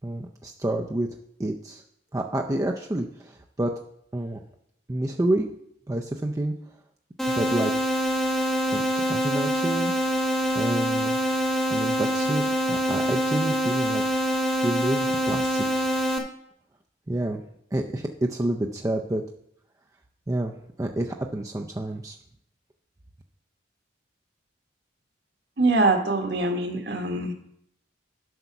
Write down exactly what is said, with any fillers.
mm, start with it. I, I actually, but um, Misery by Stephen King, that like in twenty nineteen, and, and that's it. I, I didn't even like remove the plastic. Yeah, it, it's a little bit sad, but yeah, uh, it happens sometimes. Yeah, totally. I mean, um,